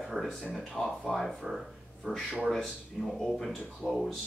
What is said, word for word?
Heard us in the top five for, for shortest, you know, open to close